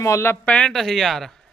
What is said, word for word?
ਮੁੱਲ ਪੈਂਹਠ ਹਜ਼ਾਰ।